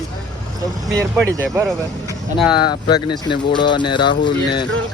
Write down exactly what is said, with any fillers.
તો મેર પડી જાય બરોબર. અને આ પ્રજ્ઞેશ ને બોડો અને રાહુલ ને